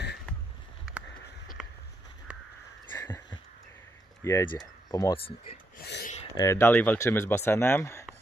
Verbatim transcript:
Jedzie pomocnik. Dalej walczymy z basenem.